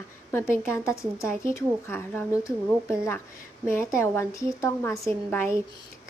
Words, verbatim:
มันเป็นการตัดสินใจที่ถูกค่ะเรานึกถึงลูกเป็นหลักแม้แต่วันที่ต้องมาเซ็นใบ